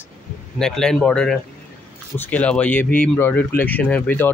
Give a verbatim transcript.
Neckline border है। उसके अलावा ये भी एम्ब्रॉयडर्ड कलेक्शन है विद